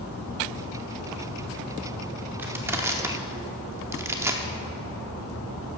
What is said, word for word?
(no speech)